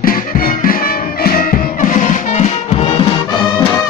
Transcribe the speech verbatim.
(no speech)